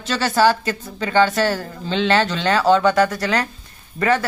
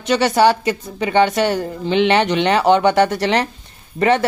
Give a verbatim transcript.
बच्चों के साथ किस प्रकार से मिलना है, झुलना है और बताते चलें। वृद्ध